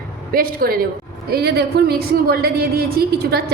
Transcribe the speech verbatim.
Paste করে নেব। এই যে দেখুন মিক্সিং বোলটা দিয়ে দিয়েছি কিছুটা